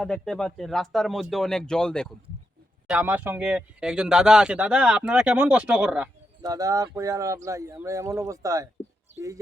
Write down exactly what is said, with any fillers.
দেখতে পাচ্ছেন রাস্তার মধ্যে অনেক জল। দেখুন আমার সঙ্গে একজন দাদা আছে। দাদা আপনারা কেমন কষ্ট কররা? দাদা কই আর আপনাই আমরা এমন অবস্থায় এই